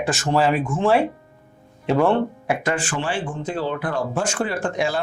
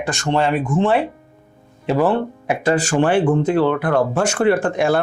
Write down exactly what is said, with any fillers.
একটা সময় আমি ঘুমাই এবং একটা সময় ঘুম থেকে ওঠার অভ্যাস করি, অর্থাৎ অ্যালার্ম